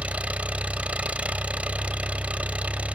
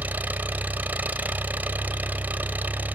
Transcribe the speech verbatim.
(no speech)